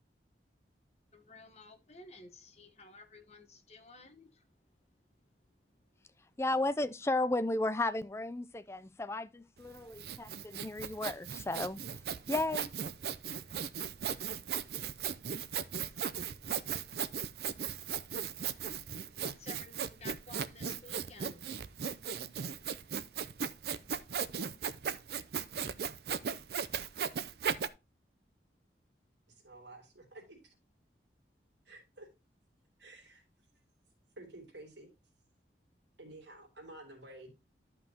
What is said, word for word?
the room open and see how everyone's doing. Yeah, I wasn't sure when we were having rooms again, so I just literally checked and here you were, so yay. What's everyone got going this weekend? Saw last night. Freaking crazy. Anyhow, I'm on the way